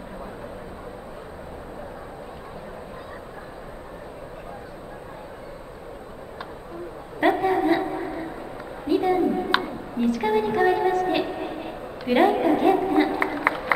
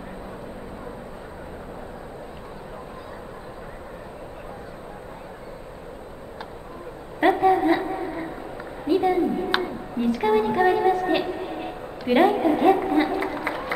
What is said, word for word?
バッターはにばん西川に代わりましてブライト健太。